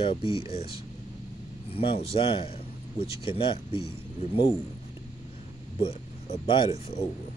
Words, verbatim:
shall be as Mount Zion, which cannot be removed, but abideth over.